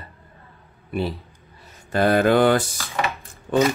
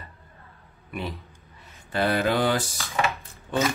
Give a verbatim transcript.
nih. Terus